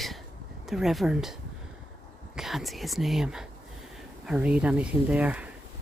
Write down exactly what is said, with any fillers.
the Reverend, can't see his name or read anything there.